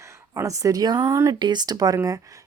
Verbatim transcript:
ஆனால் சரியான டேஸ்ட்டு பாருங்கள்.